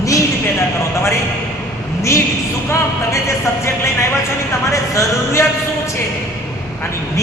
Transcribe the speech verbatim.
Need પેદા કરો, તમારી નીડ. શું કામ? તમે જે સબ્જેક્ટ લઈને આવ્યા છો ને તમારે જરૂરિયાત શું છે આની